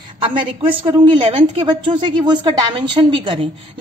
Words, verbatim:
अब मैं रिक्वेस्ट करूंगी इलेवेंथ के बच्चों से कि वो इसका डायमेंशन भी करें।